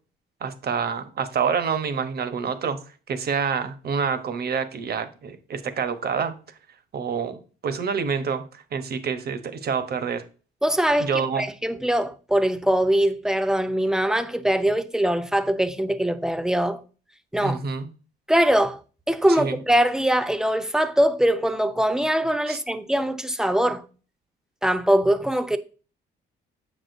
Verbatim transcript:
Hasta, hasta ahora no me imagino algún otro que sea una comida que ya eh, está caducada o pues un alimento en sí que se está echado a perder. Vos sabés que, por Yo, ejemplo, por el COVID, perdón, mi mamá que perdió, viste, el olfato, que hay gente que lo perdió. No, ujú, claro, es como que sí, perdía el olfato, pero cuando comía algo no le sentía mucho sabor tampoco. Es como que